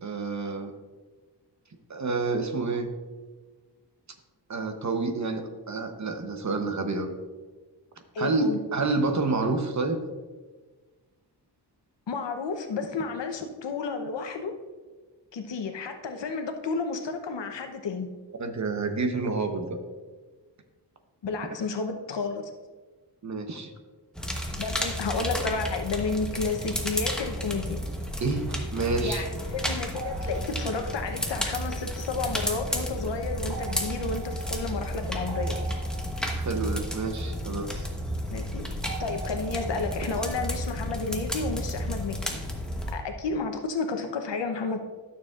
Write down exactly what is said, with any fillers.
آآ آآ اسمه إيه؟ آآ طوي يعني آآ لأ ده سؤال غبي أوي. ايه هل قول. هل البطل معروف طيب؟ معروف بس ما عملش بطولة لوحده كتير، حتى الفيلم ده بطولة مشتركة مع حد تاني. أنت هتجيب فيلم هابط بقى. بالعكس مش هابط خالص. ماشي. ده من هقول لك طبعا حاجة، ده من كلاسيكيات الكوميديا. إيه؟ ماشي. يعني فيلم كده تلاقيك اتفرجت عليه بتاع خمس ست سبع مرات وانت صغير وانت كبير وانت في كل مراحلك العمرية. حلو ده، ماشي خلاص. طيب خليني اسألك، احنا قلنا مش محمد هنيدي ومش احمد مكي، اكيد ما اعتقدش انك هتفكر في حاجة لمحمد